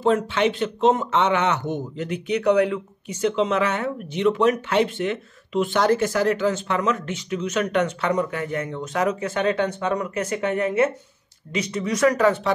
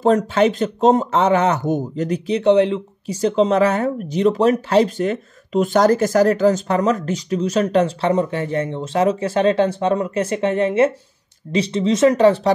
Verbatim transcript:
Point five से कम आ रहा हो, यदि के का वैल्यू किससे कम आ रहा है जीरो पॉइंट फाइव से, तो सारे के सारे ट्रांसफार्मर डिस्ट्रीब्यूशन ट्रांसफार्मर कहे जाएंगे। वो सारे के सारे ट्रांसफार्मर कैसे कहे जाएंगे? Distribution transformer